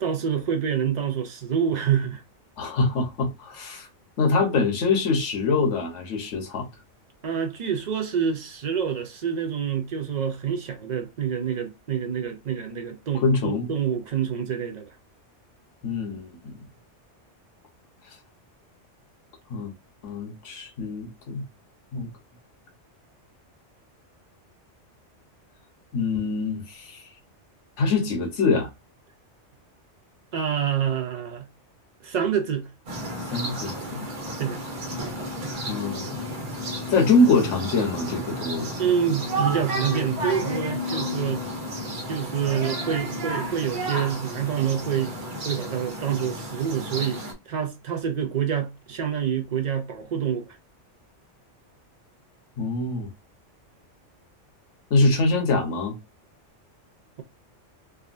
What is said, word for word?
倒是会被人当作食物。那它本身是食肉的还是食草的？呃，据说是食肉的，是那种就说很小的那个那个那个那个那个那个动昆虫？动物昆虫之类的吧。嗯嗯嗯，吃的。OK。嗯，它是几个字呀？呃，三个字。三个字。对的。嗯，在中国常见吗？这个动物？嗯，比较常见。中国就是就是会会会有些南方人会会把它当做食物，所以它它是个国家相当于国家保护动物吧。哦，那是穿山甲吗？